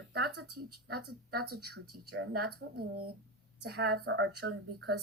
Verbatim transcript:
That's a teach. That's a that's a true teacher, and that's what we need to have for our children, because